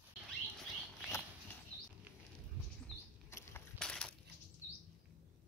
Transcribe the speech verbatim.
(no speech)